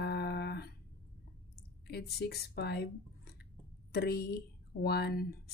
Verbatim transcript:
uh, eight six five three one